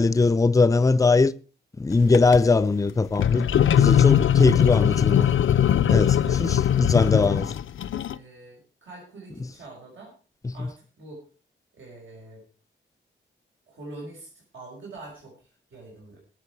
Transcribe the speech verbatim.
ediyorum o döneme dair imgeler canlanıyor kafamda. Çok güzel, çok keyifli bir anlatım. Evet, lütfen devam et. E, Kalkolitik çağda da artık bu e, kolonist algı daha çok yayılıyor.